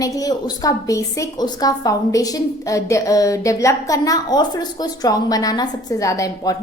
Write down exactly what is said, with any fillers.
के लिए उसका बेसिक, उसका फाउंडेशन डेवलप करना और फिर उसको स्ट्रॉन्ग बनाना सबसे ज्यादा इम्पोर्टेंट